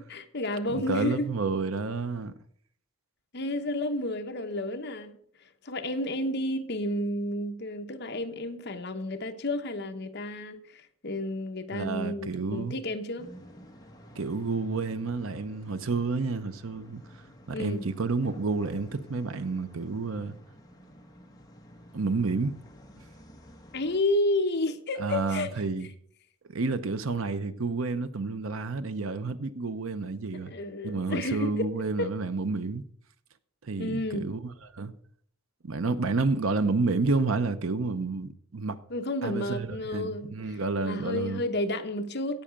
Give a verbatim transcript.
Gà bông. Cỡ lớp mười đó. Ê, giờ lớp mười bắt đầu lớn à? Xong rồi em em đi tìm, tức là em em phải lòng người ta trước hay là người ta người ta Là kiểu thích em trước? kiểu gu của em á, là em hồi xưa á nha, hồi xưa là em Ừ. chỉ có đúng một gu, là em thích mấy bạn mà kiểu uh, mũm mĩm. Ấy. À, thì ý là kiểu sau này thì gu của em nó tùm lum tà la hết, bây giờ em hết biết gu của em là cái gì rồi. Nhưng mà hồi xưa gu của em là mấy bạn mũm mĩm. Thì Ừ. kiểu ờ, bạn nó bạn nó gọi là mũm mĩm chứ không phải là kiểu mà mập Ừ, không phải a bê xê mập đâu nha. ờ, Ừ, gọi là là gọi là hơi hơi đầy đặn một chút.